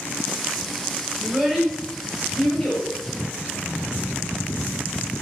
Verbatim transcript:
You ready? Here we go.